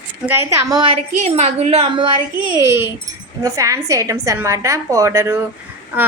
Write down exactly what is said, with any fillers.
ఇంకా అయితే అమ్మవారికి మా గుళ్ళో అమ్మవారికి ఇంకా ఫ్యాన్సీ ఐటమ్స్ అనమాట, పౌడరు,